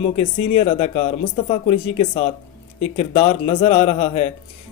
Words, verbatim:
फिल्मों के सीनियर अदाकार मुस्तफ़ा कुरैशी के साथ एक किरदार नज़र आ रहा है